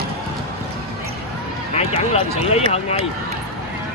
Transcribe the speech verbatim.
Hai chặn lên xử lý hơn ngay.